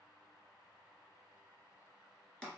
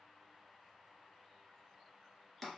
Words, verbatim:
(no speech)